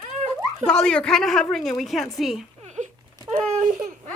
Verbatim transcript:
Dolly, you're kind of hovering and we can't see.